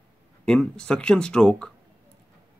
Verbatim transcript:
In suction stroke,